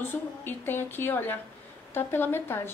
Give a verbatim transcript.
E tem aqui, olha, tá pela metade.